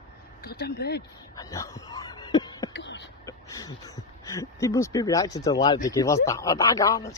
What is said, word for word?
Goddamn birds. I know. God. They must be reacting to light thinking, what's that? Oh my God.